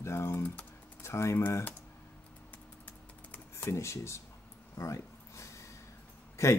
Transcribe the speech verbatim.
down, timer, finishes. All right. Okay,